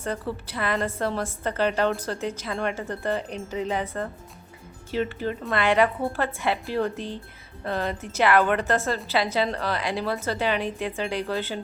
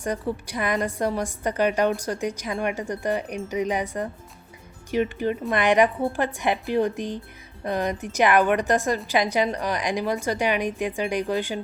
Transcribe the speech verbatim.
असं खूप छान असं मस्त कटआउट्स होते, छान वाटत होतं एंट्रीला असं क्यूट क्यूट. मायरा खूपच हॅपी होती. तिच्या आवडतं असं छान छान ॲनिमल्स होते आणि त्याचं डेकोरेशन